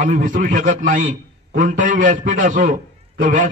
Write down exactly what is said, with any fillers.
आम्ही विसरू शकत नाही. कोणताही व्यासपीठ असो तर व्यास